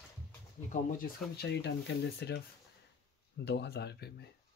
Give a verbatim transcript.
ये कॉम्बो जिसको भी चाहिए डन कर ले सिर्फ दो हज़ार रुपये में।